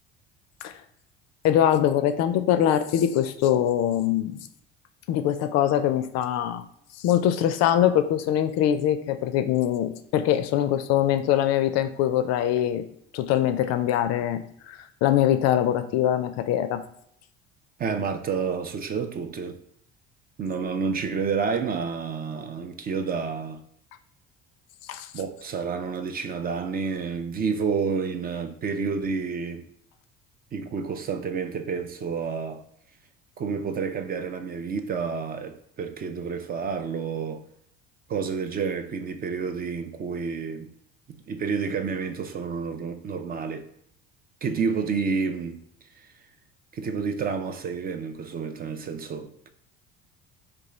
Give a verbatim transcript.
Edoardo, vorrei tanto parlarti di questo, di questa cosa che mi sta molto stressando, per cui sono in crisi, che pratic- perché sono in questo momento della mia vita in cui vorrei totalmente cambiare la mia vita lavorativa, la mia carriera. Eh, Marta, succede a tutti. Non, non- non ci crederai, ma anch'io da, boh, saranno una decina d'anni, eh, vivo in periodi in cui costantemente penso a come potrei cambiare la mia vita, e perché dovrei farlo, cose del genere, quindi periodi in cui i periodi di cambiamento sono nor- normali. Che tipo di, che tipo di trauma stai vivendo in questo momento? Nel senso,